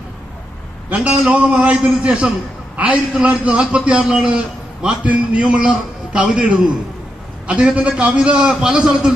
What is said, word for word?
രണ്ടാം ലോകമഹായുദ്ധത്തിന് ശേഷം ആയിരത്തി തൊള്ളായിരത്തി നാൽപ്പത്തി ആറിലാണ് മാർട്ടിൻ ന്യൂമള്ളർ കവിത എഴുതുന്നത്. അദ്ദേഹത്തിന്റെ കവിത പല സ്ഥലത്തും